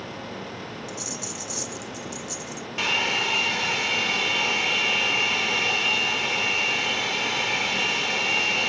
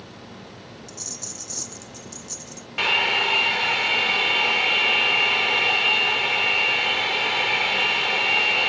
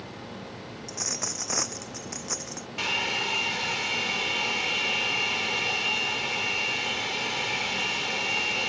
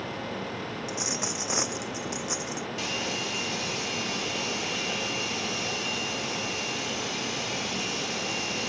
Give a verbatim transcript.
(no speech)